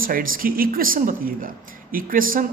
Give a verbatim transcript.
Sides की equation बताइएगा। Equation